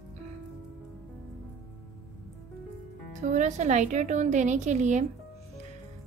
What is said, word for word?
थोड़ा सा lighter tone देने के लिए